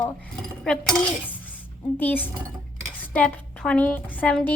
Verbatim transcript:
Repeat these steps twenty, seventy